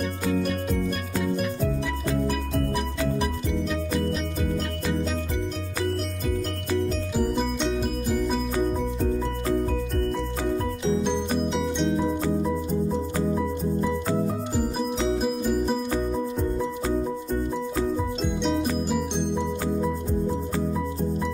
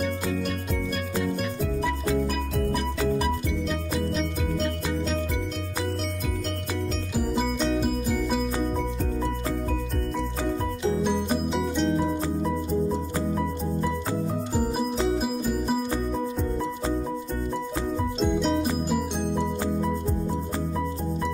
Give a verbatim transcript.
(no speech)